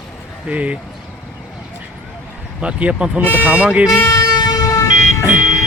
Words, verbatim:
ਤੇ ਬਾਕੀ ਆਪਾਂ ਤੁਹਾਨੂੰ ਦਿਖਾਵਾਂਗੇ ਵੀ